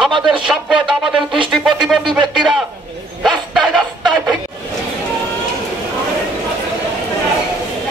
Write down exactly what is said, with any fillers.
আমাদের সম্পদ, আমাদের দৃষ্টি প্রতিবন্ধী ব্যক্তিরা রাস্তায় রাস্তায়